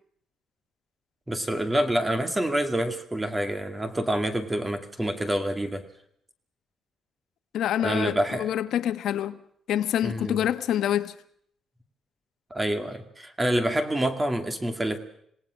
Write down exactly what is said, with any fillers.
بس لا لا، انا بحس ان الرايس ده وحش في كل حاجه يعني، حتى طعميته بتبقى مكتومه كده وغريبه. لا انا اللي انا لما بحب. جربتها كانت حلوه، كان سند... كنت جربت سندوتش. ايوه ايوه. انا اللي بحبه مطعم اسمه فيليب.